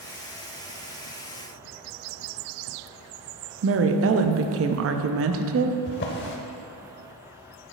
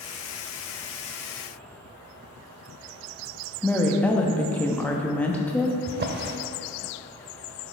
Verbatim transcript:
Mary Ellen became argumentative.